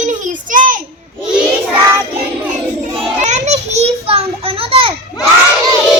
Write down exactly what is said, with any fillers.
In his tail. He stuck in his tail. Then he found another. Then he